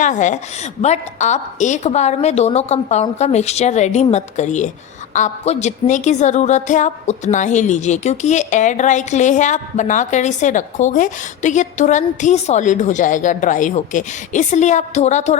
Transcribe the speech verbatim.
है, बट आप एक बार में दोनों कंपाउंड का मिक्सचर रेडी मत करिए। आपको जितने की ज़रूरत है आप उतना ही लीजिए, क्योंकि ये एयर ड्राई क्ले है, आप बना कर इसे रखोगे तो ये तुरंत ही सॉलिड हो जाएगा ड्राई होके, इसलिए आप थोड़ा थोड़ा